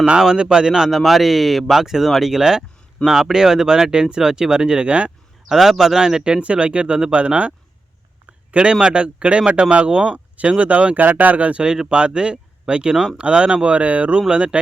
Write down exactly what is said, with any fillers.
நான் வந்து பார்த்தீங்கன்னா அந்த மாதிரி பாக்ஸ் எதுவும் அடிக்கலை. நான் அப்படியே வந்து பார்த்தீங்கன்னா டென்சில் வச்சு வரைஞ்சிருக்கேன். அதாவது பார்த்தீங்கன்னா இந்த டென்சில் வைக்கிறது வந்து பார்த்தீங்கன்னா கிடைமட்ட கிடைமட்டமாகவும் செங்குத்தாகவும் கரெக்டாக இருக்காதுன்னு சொல்லிட்டு பார்த்து வைக்கணும். அதாவது நம்ம ஒரு ரூமில் வந்து